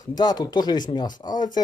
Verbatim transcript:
Да, тут теж є м'ясо, але це